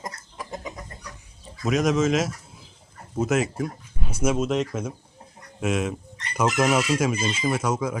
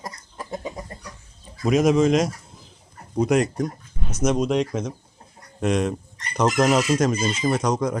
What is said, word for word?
Buraya da böyle buğday ektim. Aslında buğday ekmedim. Ee, tavukların altını temizlemiştim ve tavuklar